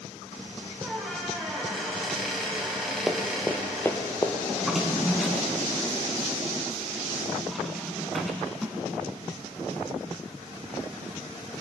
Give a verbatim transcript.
(no speech)